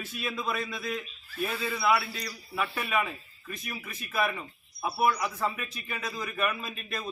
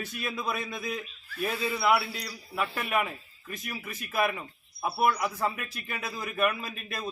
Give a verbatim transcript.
കൃഷി എന്ന് പറയുന്നത് ഏതൊരു നാടിന്റെയും നട്ടെല്ലാണ്, കൃഷിയും കൃഷിക്കാരനും. അപ്പോൾ അത് സംരക്ഷിക്കേണ്ടത് ഒരു ഗവൺമെന്റിന്റെ